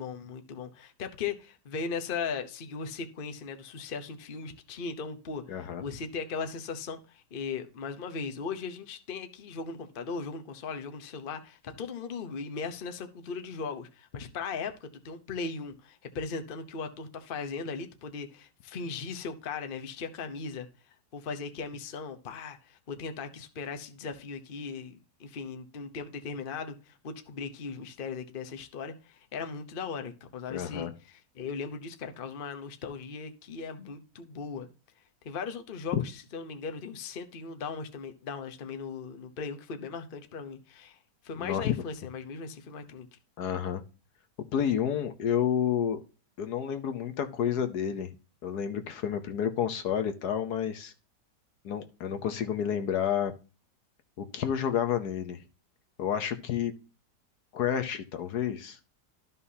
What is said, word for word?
bom, muito bom. Até porque veio nessa, seguiu a sequência, né, do sucesso em filmes que tinha, então, pô, Aham. você tem aquela sensação, eh, mais uma vez, hoje a gente tem aqui jogo no computador, jogo no console, jogo no celular, tá todo mundo imerso nessa cultura de jogos, mas pra época, tu ter um Play um representando o que o ator tá fazendo ali, tu poder fingir ser o cara, né, vestir a camisa, vou fazer aqui a missão, pá, vou tentar aqui superar esse desafio aqui, enfim, em um tempo determinado, vou descobrir aqui os mistérios aqui dessa história, era muito da hora, causava esse... Aham. Eu lembro disso, cara, causa uma nostalgia que é muito boa. Tem vários outros jogos, se eu não me engano, tem o cento e um Dálmatas também, Dálmatas também no, no Play um, que foi bem marcante pra mim. Foi mais na Nossa. infância, né, mas mesmo assim foi marcante. Aham. O Play um, eu, eu não lembro muita coisa dele. Eu lembro que foi meu primeiro console e tal, mas não, eu não consigo me lembrar o que eu jogava nele. Eu acho que Crash, talvez.